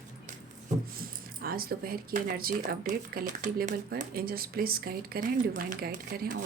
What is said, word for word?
आज दोपहर की एनर्जी अपडेट कलेक्टिव लेवल पर। एंजल्स प्लीज गाइड करें, डिवाइन गाइड करें और